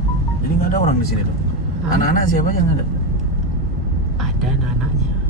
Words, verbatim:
Jadi nggak ada orang di sini tuh. Anak-anak siapa aja nggak ada? Ada anak-anaknya.